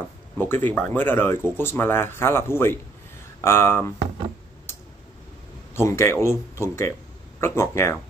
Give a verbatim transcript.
một cái phiên bản mới ra đời của Cosmala khá là thú vị. À, thuần kẹo luôn, thuần kẹo, rất ngọt ngào.